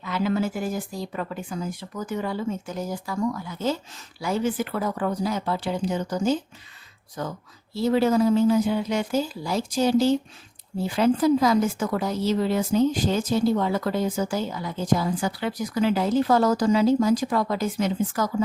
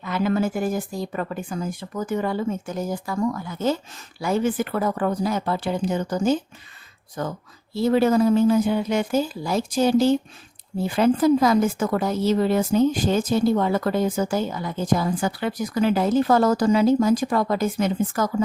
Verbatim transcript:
Add నెంబర్ని తెలియజేస్తే ఈ ప్రాపర్టీకి సంబంధించిన పూర్తి వివరాలు మీకు తెలియజేస్తాము. అలాగే లైవ్ విజిట్ కూడా ఒక రోజున ఏర్పాటు చేయడం జరుగుతుంది. సో ఈ వీడియో కనుక మీకు నచ్చినట్లయితే లైక్ చేయండి. మీ ఫ్రెండ్స్ అండ్ ఫ్యామిలీస్తో కూడా ఈ వీడియోస్ని షేర్ చేయండి, వాళ్ళకు కూడా యూస్ అవుతాయి. అలాగే ఛానల్ సబ్స్క్రైబ్ చేసుకుని డైలీ ఫాలో అవుతుండండి. మంచి ప్రాపర్టీస్ మీరు మిస్ కాకుండా